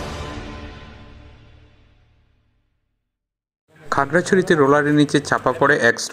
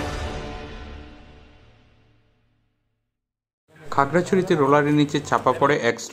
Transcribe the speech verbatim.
খাগড়াছড়িতে রোলারের নিচে চাপা পড়ে এক